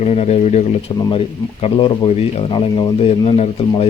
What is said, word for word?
நிறைய வீடியோக்களில் சொன்ன மாதிரி கடலோர பகுதி, அதனால் இங்கே வந்து எந்த நேரத்தில் மழை